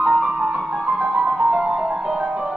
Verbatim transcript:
(no speech)